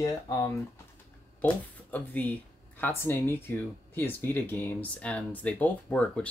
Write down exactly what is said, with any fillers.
Yeah, um, both of the Hatsune Miku P S Vita games, and they both work, which